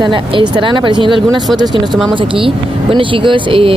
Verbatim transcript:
Estarán apareciendo algunas fotos que nos tomamos aquí. Bueno chicos, eh